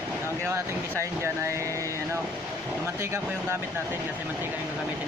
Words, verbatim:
Ang ginawa nating design dyan ay ano, mantika po yung gamit natin kasi mantika yung gagamitin